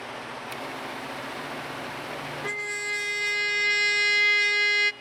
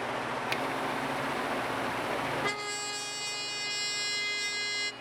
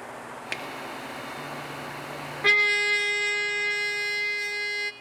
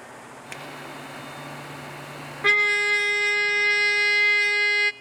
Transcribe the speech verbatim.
(no speech)